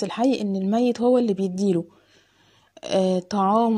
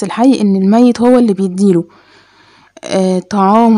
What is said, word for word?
الحي ان الميت هو اللي بيديله آه طعام